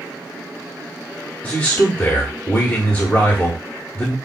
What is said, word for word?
As he stood there, waiting his arrival, the